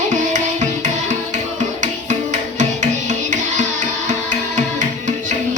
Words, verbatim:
(no speech)